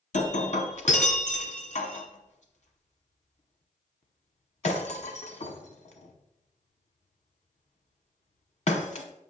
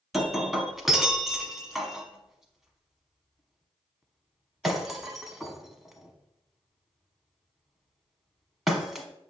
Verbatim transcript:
(no speech)